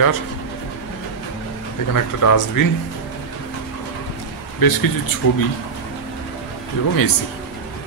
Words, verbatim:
এখানে একটা ডাস্টবিন, বেশ কিছু ছবি এবং এসি।